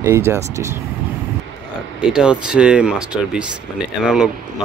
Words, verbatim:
এই জাহাজটির। আর এটা হচ্ছে মাস্টার পিস, মানে অ্যানালগ